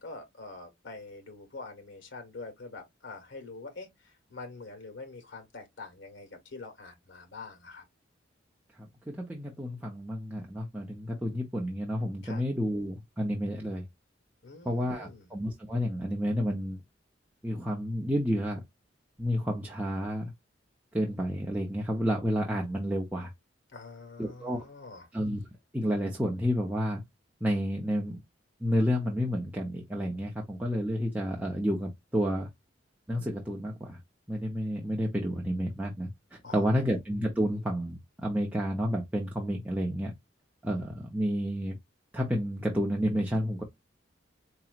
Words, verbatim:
ก็เอ่อไปดูพวกแอนิเมชันด้วยเพื่อแบบอ่าให้รู้ว่าเอ๊ะมันเหมือนหรือมันมีความแตกต่างยังไงกับที่เราอ่านมาบ้างอะครับครับคือถ้าเป็นการ์ตูนฝั่ง Manga เนาะหมายถึงการ์ตูนญี่ปุ่นอย่างเงี้ยเนาะผมจะไม่ดูอนิเมะเลย อืเพราะว่ามผมรู้สึกว่าอย่างอนิเมะเนี่ยมันมีความยืดเยื้อมีความช้าเกินไปอะไรอย่างเงี้ยครับเวลาเวลาอ่านมันเร็วกว่าอ๋แล้วก็อเอ่ออีกหลายๆส่วนที่แบบว่าในในเนื้อเรื่องมันไม่เหมือนกันอีกอะไรอย่างเงี้ยครับผมก็เลยเลือกที่จะเอ่ออยู่กับตัวหนังสือการ์ตูนมากกว่าไม่ได้ไม่ไม่ได้ไปดูอนิเมะมากนักอ๋อแต่ว่าถ้าเกิดเป็นการ์ตูนฝั่งอเมริกาเนาะแบบเป็นคอมิกอะไรอย่างเงี้ยเอ่อมีถ้าเป็นการ์ตูนแอนิเมชันผมก็